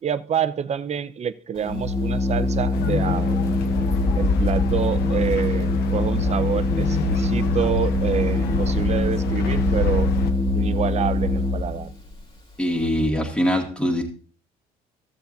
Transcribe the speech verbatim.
Y aparte también le creamos una salsa de ajo. El plato eh, coge un sabor exquisito, eh, imposible de describir, pero inigualable en el paladar. Y al final tú